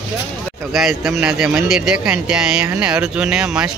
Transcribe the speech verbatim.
तो गाइस તમને જે મંદિર દેખાય ને ત્યાં હે ને અર્જુને